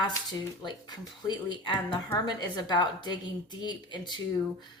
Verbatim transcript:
has to like completely end. The Hermit is about digging deep into